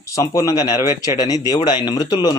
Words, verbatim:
సంపూర్ణంగా నెరవేర్చాడని దేవుడు ఆయన మృతుల్లో